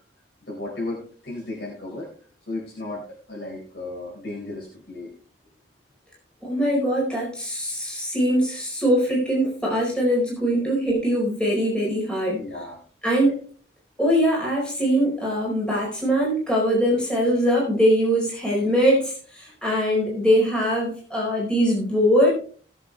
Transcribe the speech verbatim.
the whatever things they can cover, so it's not uh, like uh, dangerous to play. Oh my god, that seems so freaking fast and it's going to hit you very, very hard. Yeah. And oh yeah, I've seen um, batsmen cover themselves up. They use helmets and they have uh, these board.